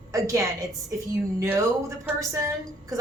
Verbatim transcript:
again, it's if you know the person, because